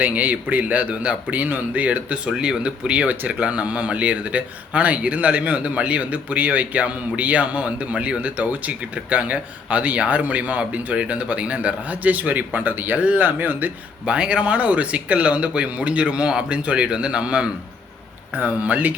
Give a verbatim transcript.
இப்படி இல்லை, அது வந்து அப்படின்னு வந்து எடுத்து சொல்லி வந்து புரிய வச்சிருக்கலாம் நம்ம மல்லி இருந்துட்டு. ஆனால் இருந்தாலுமே வந்து மல்லி வந்து புரிய வைக்காமல் முடியாமல் வந்து மல்லி வந்து தவிச்சிக்கிட்டு இருக்காங்க. அது யார் மூலிமா அப்படின்னு சொல்லிட்டு வந்து பார்த்திங்கன்னா இந்த ராஜேஸ்வரி பண்ணுறது எல்லாமே வந்து பயங்கரமான ஒரு சிக்கலில் வந்து போய் முடிஞ்சிருமோ அப்படின்னு சொல்லிட்டு வந்து நம்ம மல்லிக்கு